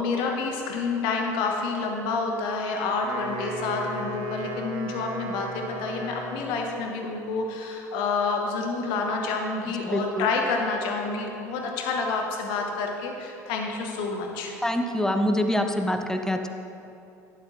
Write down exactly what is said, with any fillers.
मेरा भी screen time काफ़ी लंबा होता है, आठ घंटे, सात घंटों का, लेकिन जो आपने बातें बताई है, मैं अपनी लाइफ़ में भी उनको अ, ज़रूर लाना चाहूँगी जी, और बिल्कुल। ट्राई करना चाहूँगी। बहुत अच्छा लगा आपसे बात करके। Thank you so much. Thank you. आप मुझे भी आपसे बात करके अच्छा